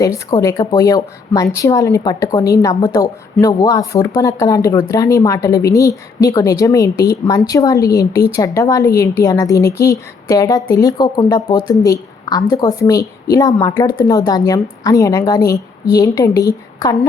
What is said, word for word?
తెలుసుకోలేకపోయావు. మంచి వాళ్ళని పట్టుకొని నమ్ముతావు. నువ్వు ఆ శూర్పణఖ లాంటి రుద్రాణి మాటలు విని నీకు నిజమేంటి, మంచి వాళ్ళు ఏంటి, చెడ్డవాళ్ళు ఏంటి అన్న దీనికి తేడా తెలియకోకుండా పోతుంది. అందుకోసమే ఇలా మాట్లాడుతున్నావు ధాన్యం అని అనగానే, ఏంటండి కన్న